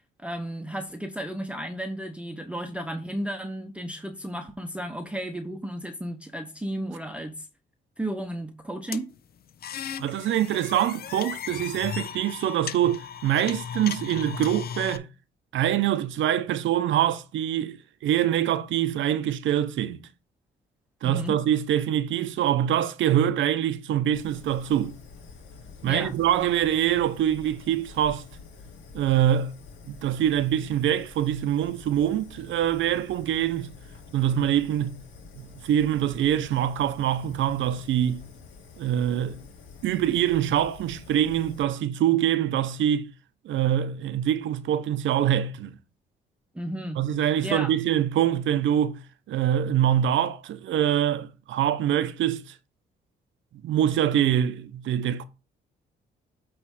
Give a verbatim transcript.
Ähm, gibt es da irgendwelche Einwände, die Leute daran hindern, den Schritt zu machen und zu sagen, okay, wir buchen uns jetzt ein, als Team oder als Führung ein Coaching? Das ist ein interessanter Punkt. Das ist effektiv so, dass du meistens in der Gruppe eine oder zwei Personen hast, die eher negativ eingestellt sind. Das, mhm. das ist definitiv so, aber das gehört eigentlich zum Business dazu. Meine ja. Frage wäre eher, ob du irgendwie Tipps hast, äh, dass wir ein bisschen weg von dieser Mund-zu-Mund-Werbung gehen, sondern dass man eben Firmen das eher schmackhaft machen kann, dass sie äh, über ihren Schatten springen, dass sie zugeben, dass sie äh, Entwicklungspotenzial hätten. Mhm. Das ist eigentlich ja. so ein bisschen ein Punkt, wenn du äh, ein Mandat äh, haben möchtest, muss ja die, die, der